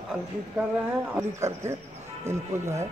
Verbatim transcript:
अर्पित कर रहे हैं। अर्पित करके इनको जो है